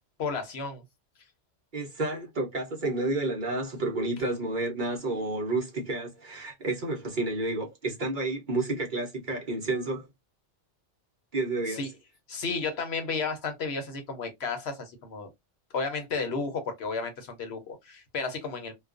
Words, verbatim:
Población. Exacto, casas en medio de la nada, súper bonitas, modernas o rústicas. Eso me fascina. Yo digo, estando ahí, música clásica, incienso, diez de diez. Sí, sí, yo también veía bastante videos así como de casas, así como, obviamente de lujo, porque obviamente son de lujo, pero así como en el